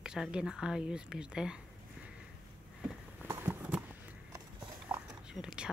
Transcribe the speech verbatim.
Tekrar gene A yüz bir'de şöyle